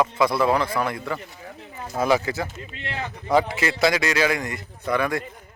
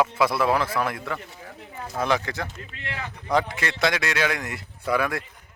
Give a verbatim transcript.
ਫਸਲ ਦਾ ਬਹੁਤ ਨੁਕਸਾਨ ਹੈ ਜੀ ਇੱਧਰ ਆਹ ਇਲਾਕੇ 'ਚ। ਆਹ ਖੇਤਾਂ 'ਚ ਡੇਰੇ ਵਾਲੇ ਨੇ ਜੀ ਸਾਰਿਆਂ ਦੇ।